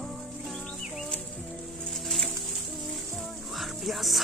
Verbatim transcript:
Luar biasa.